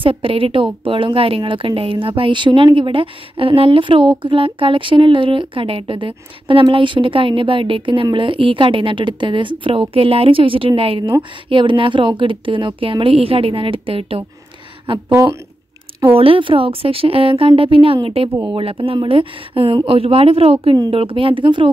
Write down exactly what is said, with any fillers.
Separate ടോപ്പുകളും കാര്യങ്ങളൊക്കെ ഉണ്ടായിരുന്നു. അപ്പോൾ ഐഷുവിനാണെങ്കിൽ ഇവിടെ നല്ല ഫ്രോക്ക് കളക്ഷൻ ഉള്ളൊരു കട കേട്ടോ ഇത്. അപ്പോൾ നമ്മൾ ഐഷുവിൻ്റെ കഴിഞ്ഞ ബർത്ത്ഡേക്ക് നമ്മൾ ഈ കടയിൽ നിന്നാണ് എടുത്തത് ഫ്രോക്ക്. എല്ലാവരും ചോദിച്ചിട്ടുണ്ടായിരുന്നു എവിടെ നിന്നാണ് ഫ്രോക്ക് എടുത്തത് എന്നൊക്കെ. നമ്മൾ ഈ കടയിൽ നിന്നാണ് എടുത്തത് കേട്ടോ. അപ്പോൾ ഓള് ഫ്രോക്ക് സെക്ഷൻ കണ്ടാൽ പിന്നെ അങ്ങോട്ടേ പോവുള്ളൂ. അപ്പം നമ്മൾ ഒരുപാട് ഫ്രോക്ക് ഉണ്ട് ഓൾക്ക്. പിന്നെ അധികം ഫ്രോക്ക്